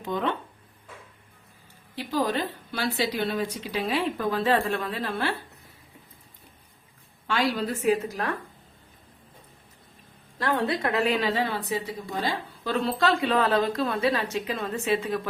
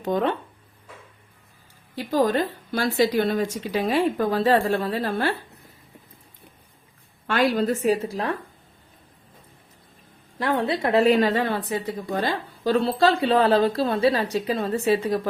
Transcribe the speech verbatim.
போகிறோம். இப்போ ஒரு மண் சட்டி ஒன்று வச்சுக்கிட்டேங்க. இப்போ வந்து அதில் வந்து நம்ம ஆயில் வந்து சேர்த்துக்கலாம். நான் வந்து கடலை எண்ணெய் தான் நான் சேர்த்துக்க போகிறேன். ஒரு முக்கால் கிலோ அளவுக்கு வந்து நான் சிக்கன் வந்து சேர்த்துக்க போகிறேன்.